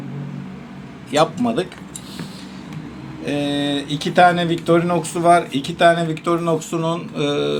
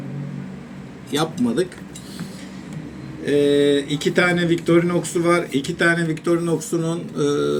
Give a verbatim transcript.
yapmadık. E, iki tane Victorinox'u var. İki tane Victorinox'unun e,